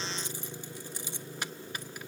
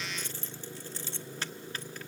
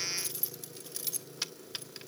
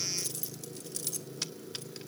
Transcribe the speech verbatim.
(no speech)